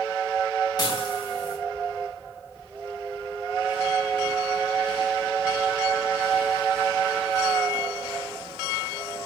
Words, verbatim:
(no speech)